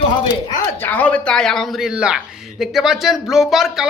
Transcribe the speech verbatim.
হবে, হ্যাঁ যা হবে তাই আলহামদুলিল্লাহ। দেখতে পাচ্ছেন ব্লোবার কালার